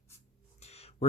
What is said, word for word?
We're